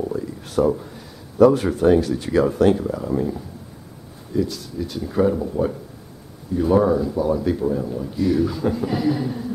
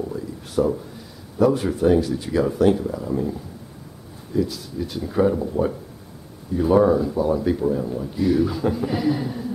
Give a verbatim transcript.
believe. So those are things that you got to think about. I mean, it's it's incredible what you learn while I'm people around like you.